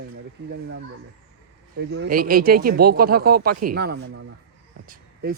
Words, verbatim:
কি জানি নাম বলে। এই যে এইটাই কি বউ কথা কও পাখি? না না না না। আচ্ছা, এই